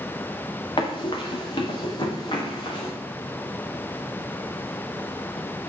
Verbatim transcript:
(no speech)